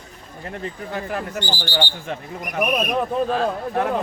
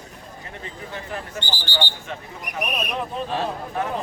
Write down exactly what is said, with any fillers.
এখানে বিক্রি করতে আপনি পঞ্চাশ বার আসছেন স্যার, এগুলো কোনো